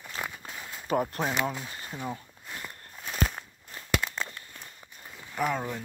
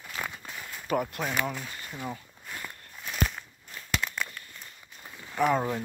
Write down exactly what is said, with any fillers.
But I plan on, you know, I don't really know.